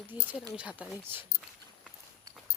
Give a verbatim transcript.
দিয়েছে আর আমি ছাতা নিয়েছি।